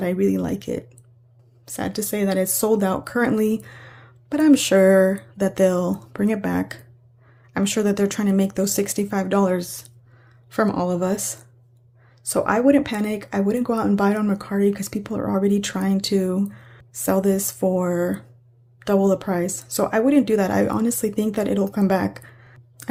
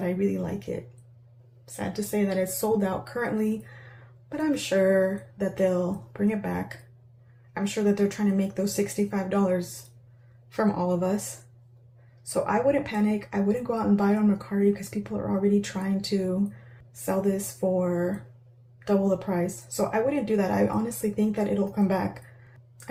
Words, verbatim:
I really like it. Sad to say that it's sold out currently, but I'm sure that they'll bring it back. I'm sure that they're trying to make those sixty-five dollars from all of us. So I wouldn't panic. I wouldn't go out and buy it on Mercari because people are already trying to sell this for double the price. So I wouldn't do that. I honestly think that it'll come back.